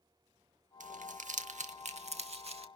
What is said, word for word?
(no speech)